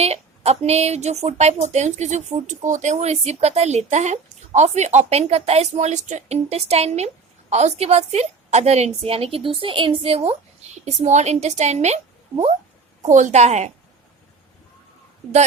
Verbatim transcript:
अपने जो food pipe होते हैं उसके जो फूड को होते हैं वो रिसीव करता है, लेता है और फिर ओपन करता है स्मॉल इंटेस्टाइन में, और उसके बाद फिर अदर एंड से यानी कि दूसरे एंड से वो स्मॉल इंटेस्टाइन में वो खोलता है। द